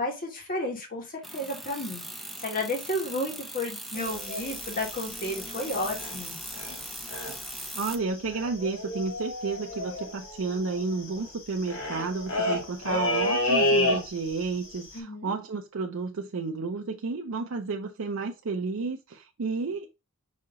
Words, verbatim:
vai ser diferente, com certeza, pra mim. Te agradeço muito por me ouvir, por dar conselho, foi ótimo. Olha, eu que agradeço, eu tenho certeza que você passeando aí num bom supermercado, você vai encontrar ótimos ingredientes, uhum. ótimos produtos sem glúten que vão fazer você mais feliz e